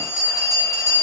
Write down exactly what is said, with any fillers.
(no speech)